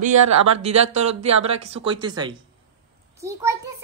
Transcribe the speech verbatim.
আমি আর আমার দিদার তরফ দিয়ে আমরা কিছু কইতে চাই। কি কইতে